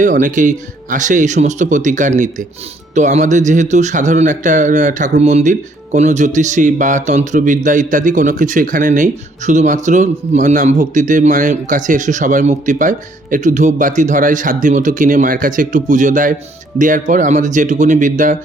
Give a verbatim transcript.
অনেকেই আসে এই সমস্ত প্রতিকার নিতে। তো আমাদের যেহেতু সাধারণ একটা ঠাকুর মন্দির, কোনো জ্যোতিষী বা তন্ত্রবিদ্যা ইত্যাদি কোনো কিছু এখানে নেই, শুধুমাত্র নাম ভক্তিতে মায়ের কাছে এসে সবাই মুক্তি পায়। একটু ধূপ বাতি ধরায়, সাধ্য মতো কিনে মায়ের কাছে একটু পুজো দেয়, দেওয়ার পর আমাদের যেটুকুনি বিদ্যা